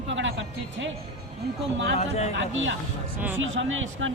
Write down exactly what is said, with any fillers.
पकड़ा करते थे उनको मारकर भगा दिया। उसी समय इसका